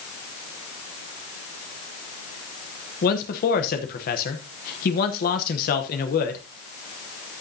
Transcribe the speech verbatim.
"Once before," said the professor. "He once lost himself in a wood."